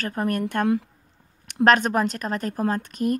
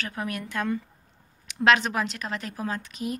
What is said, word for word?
że pamiętam. Bardzo byłam ciekawa tej pomadki.